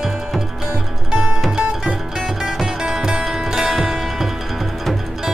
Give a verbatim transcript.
(no speech)